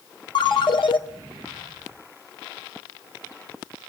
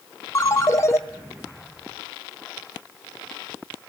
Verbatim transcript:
(no speech)